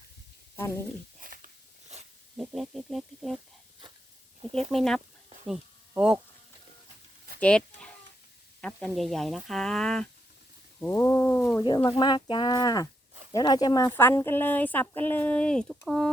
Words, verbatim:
ด้านนี้อีกเล็กเล็กเล็กเล็กเล็กเล็กเล็กไม่นับนี่หกเจ็ดนับกันใหญ่ๆนะคะโอ้เยอะมากๆจ้าเดี๋ยวเราจะมาฟันกันเลยสับกันเลยทุกคน